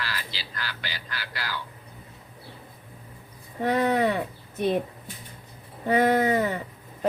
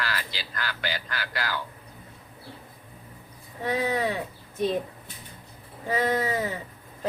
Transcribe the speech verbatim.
ห้าเจ็ดห้าแปดห้าเก้าห้าเจ็ดห้า